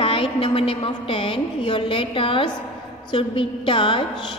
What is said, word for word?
write number name of ten, your letters should be touch.